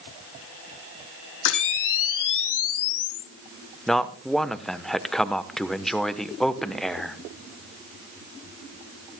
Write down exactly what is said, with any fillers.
Not one of them had come up to enjoy the open air.